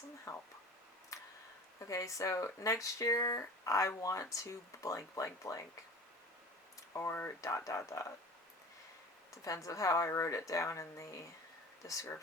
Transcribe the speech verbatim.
some help. Okay, so next year I want to blank blank blank. Or dot dot dot. Depends on how I wrote it down in the description.